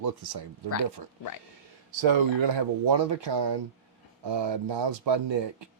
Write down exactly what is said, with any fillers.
look the same. They're right. different. Right. So yeah. you're going to have a one-of-a-kind uh, Knives by Nick